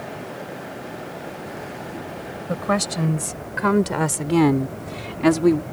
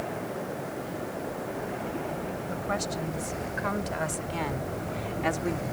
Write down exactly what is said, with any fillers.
The questions come to us again as we